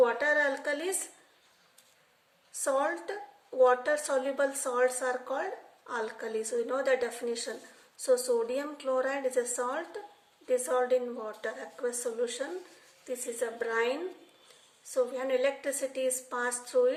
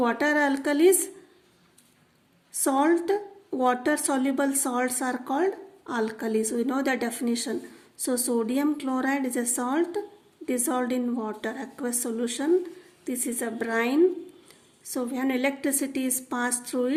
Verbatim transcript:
What are alkalis? Salt, water soluble salts are called alkalis. We know the definition. So sodium chloride is a salt dissolved in water, aqueous solution. This is a brine. So when electricity is passed through it,